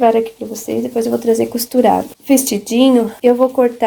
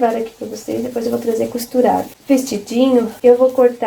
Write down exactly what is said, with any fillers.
Agora aqui pra vocês, depois eu vou trazer costurado. Vestidinho, eu vou cortar